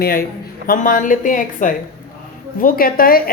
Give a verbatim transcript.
आई, हम मान लेते हैं एक्स आई। वो कहता है